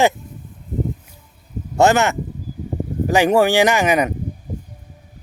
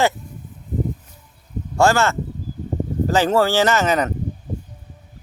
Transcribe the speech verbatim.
ถอยมาไปไล่งัวไม่ใช่นั่งไงนั่น